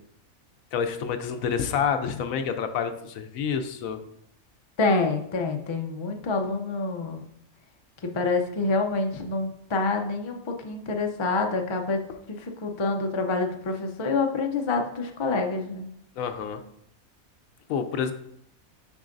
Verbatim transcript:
Aquelas turmas desinteressadas também, que atrapalham o serviço. Tem, tem, tem muito aluno que parece que realmente não está nem um pouquinho interessado, acaba dificultando o trabalho do professor e o aprendizado dos colegas, né? Aham. Pô, por exemplo.